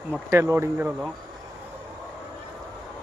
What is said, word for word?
ಮೊಟ್ಟೆ ಲೋಡಿಂಗ್ ಇರೋದು.